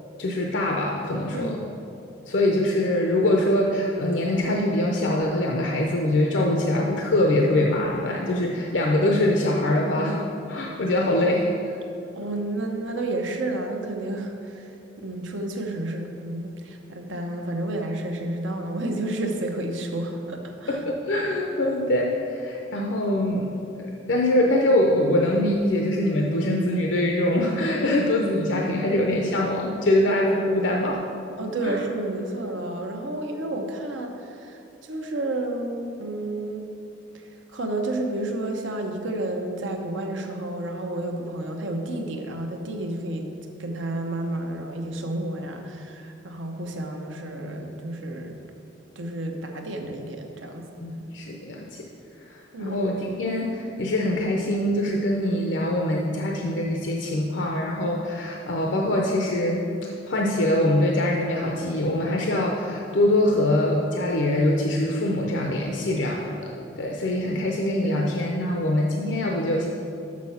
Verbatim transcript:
就是大吧，可能说。所以就是如果说，呃，年龄差距比较小的那两个孩子，我觉得照顾起来会特别特别麻烦，就是两个都是小孩儿的话，我觉得好累。哦，那那倒也是啊，那肯定，嗯，你说的确实是，嗯，但但反正未来事谁知道呢？我也就是随口一说。嗯，对。然后，但是但是我我能理解，就是你们独生子女对于这种多子家庭还是有点向往，觉得大家不孤单嘛。哦，对，是的，没错的。然后因为我看，就是，嗯，可能就是比如说像一个人在国外的时候，然后我有个朋友，他有弟弟，然后他弟弟就可以跟他妈妈，然后一起生活呀，然后互相就是就是就是打点着一点这样子。是，了解。然后我今天也是很开心，就是跟你聊我们家庭的一些情况，然后，呃，包括其实唤起了我们对家人的美好记忆，我们还是要多多和家里人，尤其是父母这样联系这样子的。对，所以很开心跟你聊天，那我们今天要不就先